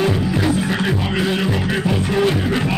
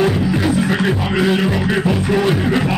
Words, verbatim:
If I'm in the room,